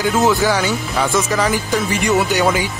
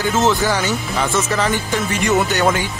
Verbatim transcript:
Ada dua sekarang ni. Ha, so sekarang ni turn video untuk yang warna hitam.